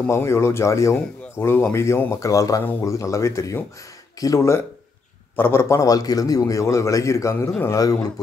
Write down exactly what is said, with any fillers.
எவ்வளோ ஜாலியாகவும் எவ்வளோ அமைதியாகவும் மக்கள் வாழ்கிறாங்கன்னு உங்களுக்கு நல்லாவே தெரியும். கீழே உள்ள பரபரப்பான வாழ்க்கையிலேருந்து இவங்க எவ்வளோ விலகி இருக்காங்கிறது நல்லாவே உங்களுக்கு